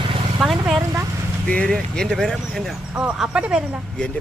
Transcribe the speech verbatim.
മകന്റെ പേരെന്താ? പേര് എന്റെ പേര് ഓ അപ്പന്റെ പേരെന്താ? എന്റെ